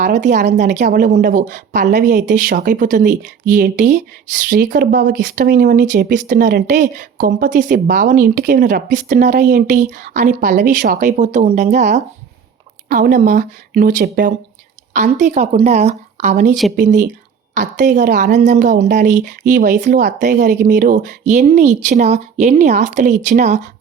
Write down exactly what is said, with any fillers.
పార్వతి ఆనందానికి అవలు ఉండవు. పల్లవి అయితే షాక్ అయిపోతుంది. ఏంటి శ్రీకర్ బావకి ఇష్టమైనవన్నీ చేపిస్తున్నారంటే కొంప తీసి బావని ఇంటికి ఏమైనా రప్పిస్తున్నారా ఏంటి అని పల్లవి షాక్ అయిపోతూ ఉండగా, అవునమ్మా నువ్వు చెప్పావు. అంతేకాకుండా అవని చెప్పింది, అత్తయ్య గారు ఆనందంగా ఉండాలి, ఈ వయసులో అత్తయ్య గారికి మీరు ఎన్ని ఇచ్చినా ఎన్ని ఆస్తులు ఇచ్చినా